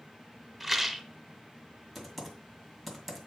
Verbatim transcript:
(no speech)